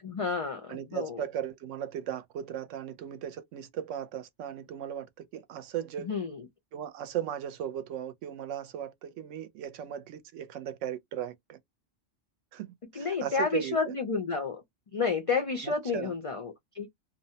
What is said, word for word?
हां. आणि त्याच हो. प्रकारे तुम्हाला ते दाखवत राहतं आणि तुम्ही त्याच्यात नुसतं पाहत असता आणि तुम्हाला वाटतं, की असं जग हं. किंवा असं माझ्यासोबत व्हावं किंवा मला असं वाटतं, की मी याच्यामधलीच एखादा कॅरेक्टर आहे का? की नाही असं त्या काही आहे विश्वात का? निघून जावं. नाही त्या विश्वात अच्छा. निघून जावं, की